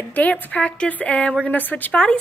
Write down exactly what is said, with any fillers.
dance practice and we're gonna switch bodies.